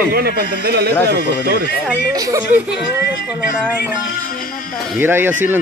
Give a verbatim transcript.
Bueno, para entender la letra de los doctores. Saludos, de Colorado. Mira, ahí así lo